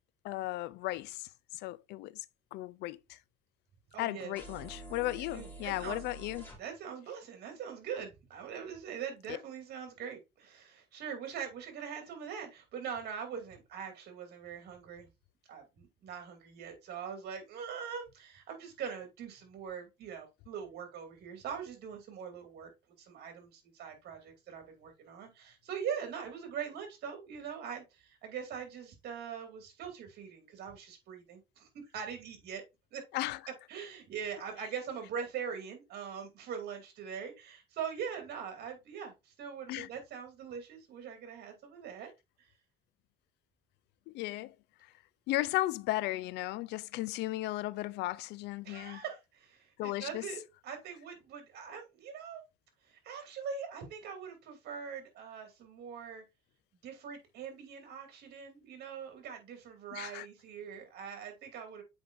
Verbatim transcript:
uh, rice, so it was great. I Oh had a yeah. great lunch. What about you? That Yeah, what sounds about you? that sounds busting. That sounds good. I would have to say that Yeah. definitely sounds great. Sure. Wish I wish I could have had some of that. But no, no, I wasn't. I actually wasn't very hungry. I'm not hungry yet, so I was like, "Mm, I'm just gonna do some more, you know, little work over here. So I was just doing some more little work with some items and side projects that I've been working on. So yeah, no, it was a great lunch though. You know, I I guess I just uh, was filter feeding because I was just breathing. I didn't eat yet. Yeah, I, I guess I'm a breatharian um for lunch today. So yeah, nah, I yeah, still would have been. That sounds delicious. Wish I could have had some of that. Yeah. Yours sounds better, you know, just consuming a little bit of oxygen here. It doesn't. Delicious. I think what would I you know actually I think I would have preferred uh some more different ambient oxygen. You know, we got different varieties here. I, I think I would have.